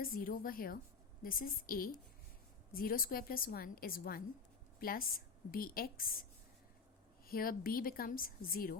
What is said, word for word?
zero over here. This is a. zero square plus one is one plus bx. Here b becomes zero.